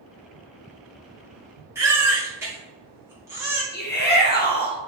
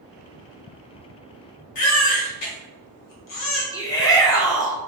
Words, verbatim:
Yeah!